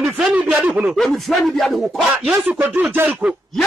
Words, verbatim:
ni frani bia de hono o ni frani bia de ho kwa Yesu koduru Jericho